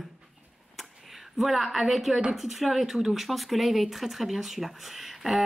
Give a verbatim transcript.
Voilà, avec euh, des petites fleurs et tout. Donc je pense que là, il va être très très bien celui-là. Euh,